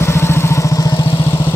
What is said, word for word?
(no speech)